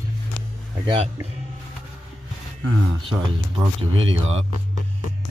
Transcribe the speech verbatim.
I got, oh, sorry, I just broke the video up.